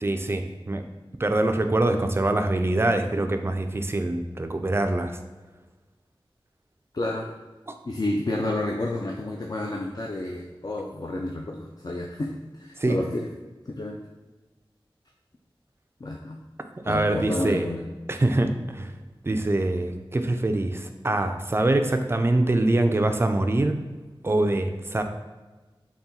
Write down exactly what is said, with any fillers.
Sí, sí. me- perder los recuerdos es conservar las habilidades, creo que es más difícil recuperarlas. Claro. Y si pierdo los recuerdos, no es como que te puedas lamentar, eh, oh, borré mis recuerdos, o sea, ya, lo Sí. borré, simplemente. Bueno, A o- ver, otra vez. dice, dice, ¿qué preferís? A, saber exactamente el día en que vas a morir o B, sa-